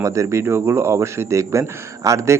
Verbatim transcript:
আমাদের ভিডিওগুলো অবশ্যই দেখবেন। আর দেখ